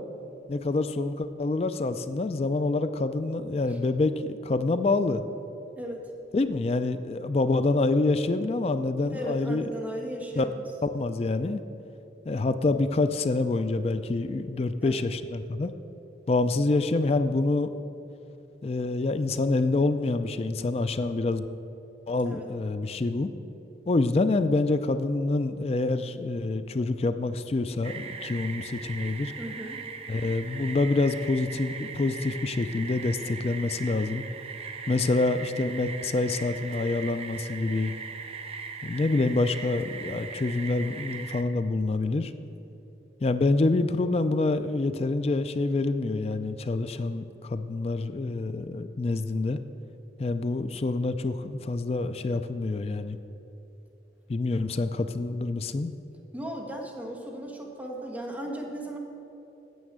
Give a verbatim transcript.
ne kadar sorumluluk alırlarsa alsınlar zaman olarak kadın yani bebek kadına bağlı. Evet. Değil mi? Yani babadan ayrı yaşayabilir ama anneden Evet, ayrı anneden ayrı yaşayamaz. yapamaz yani. E, hatta birkaç sene boyunca belki dört beş Evet. yaşına kadar bağımsız yaşayamıyor. Yani bunu e, ya insanın elinde olmayan bir şey, insanı aşan biraz doğal Evet. e, bir şey bu. O yüzden yani bence kadının eğer e, çocuk yapmak istiyorsa ki onun seçeneğidir, Hı hı. e, bunda biraz pozitif pozitif bir şekilde desteklenmesi lazım. Mesela işte mesai saatinin ayarlanması gibi ne bileyim başka ya çözümler falan da bulunabilir. Yani bence bir problem buna yeterince şey verilmiyor yani çalışan kadınlar e, nezdinde. Yani bu soruna çok fazla şey yapılmıyor yani. Bilmiyorum sen katılır mısın? Yo, gerçekten o soruna çok fazla, yani ancak ne zaman